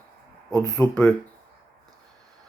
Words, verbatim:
od zupy